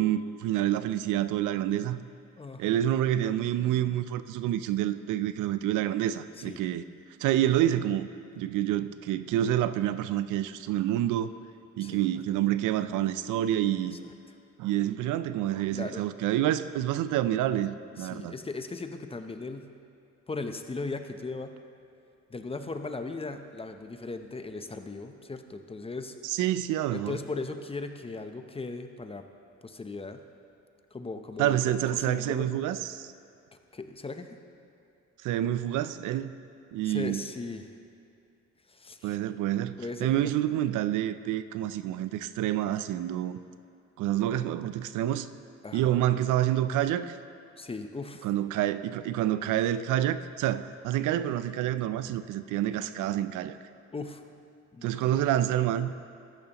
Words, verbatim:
final es la felicidad, todo es la grandeza. Él es un hombre que tiene muy, muy, muy fuerte su convicción de, de, de que el objetivo es la grandeza. Sí. De que, o sea, y él lo dice como, yo, yo que quiero ser la primera persona que haya hecho esto en el mundo y que, que el hombre quede marcado en la historia y, sí. y es impresionante como esa, esa, esa búsqueda. Igual es, es bastante admirable, la sí, verdad. Es que, es que siento que también él, por el estilo de vida que lleva, de alguna forma la vida la ve muy diferente el estar vivo, ¿cierto? Entonces, sí, sí, algo. Entonces por eso quiere que algo quede para la posteridad. Como, como Tal vez, ¿será, ¿será que se ve muy fugaz? ¿Qué? ¿Será que? Se ve muy fugaz él. Y sí, sí. Puede ser, puede ser. Puede ser. Me hizo un documental de, de como así, como gente extrema haciendo cosas locas, como deportes extremos. Ajá. Y un man que estaba haciendo kayak. Sí, uff. Cuando cae, y, y cuando cae del kayak, o sea, hacen kayak, pero no hacen kayak normal, sino que se tiran de cascadas en kayak. Uff. Entonces cuando se lanza el man,